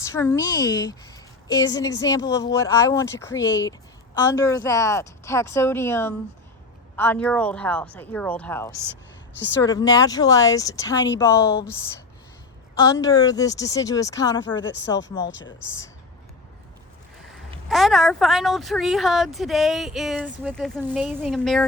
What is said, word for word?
for me is an example of what I want to create under that taxodium on your old house, at your old house. Just sort of naturalized tiny bulbs under this deciduous conifer that self-mulches. And our final tree hug today is with this amazing American